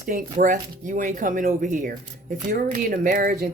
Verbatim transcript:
stink breath, you ain't coming over here. If you're already in a marriage and